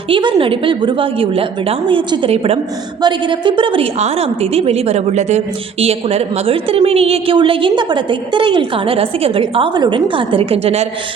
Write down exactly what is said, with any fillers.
இவர் நடிப்பில் உருவாகியுள்ள விடாமுயற்சி திரைப்படம் வருகிற பிப்ரவரி ஆறாம் தேதி வெளிவரவுள்ளது. இயக்குனர் மகிழ் திருமேனி இயக்கியுள்ள இந்த படத்தை திரையில் காண ரசிகர்கள் ஆவலுடன் காத்திருக்கின்றனர்.